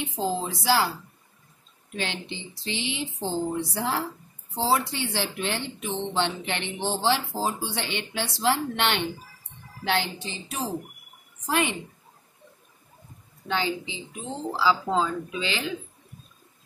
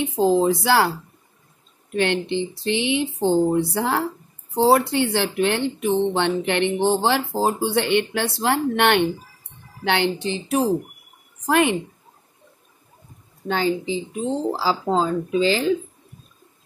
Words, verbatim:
four za twenty-three, four za four three za twelve, two one carrying over, four two za eight plus one, nine, ninety-two. Fine. ninety-two upon twelve